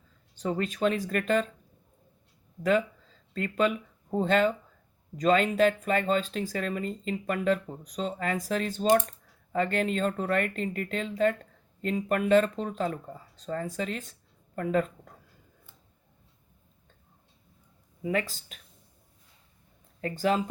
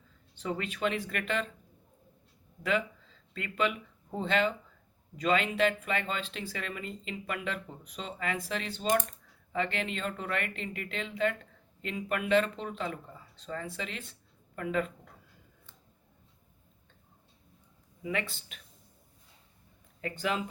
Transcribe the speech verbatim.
So which one is greater? The people who have joined that flag hoisting ceremony in Pandharpur. So answer is what? Again you have to write in detail that in Pandharpur Taluka. So answer is Pandharpur. Next example.